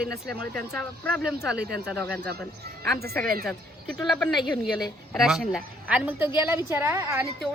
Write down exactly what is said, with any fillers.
नसल्यामुळे त्यांचा प्रॉब्लेम चालू आहे, त्यांचा दोघांचा पण, आमचा सगळ्यांचाच. किटूला पण नाही घेऊन गेले राशनला, आणि मग तो गेला बिचारा, आणि तो